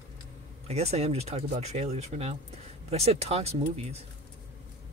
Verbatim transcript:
I guess I am just talking about trailers for now. But I said talks movies.